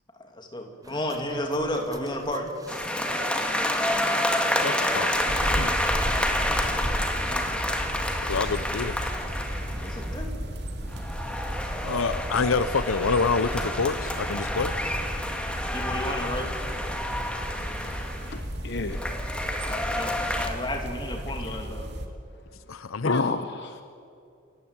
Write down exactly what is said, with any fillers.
Right, let's go. Come on, Jimmy, let's load up. We on the party. Uh, I ain't gotta fucking run around looking for courts. I can just play. Yeah. I'm here.